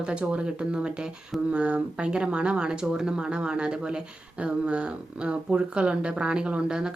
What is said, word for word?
ചോറ് കിട്ടുന്നു, മറ്റേ ഭയങ്കര മണമാണ്, ചോറിന് മണമാണ്, അതേപോലെ പുഴുക്കളുണ്ട്, പ്രാണികളുണ്ട് എന്നൊക്കെ